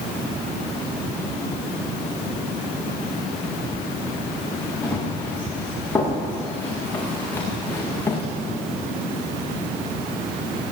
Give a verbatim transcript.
(no speech)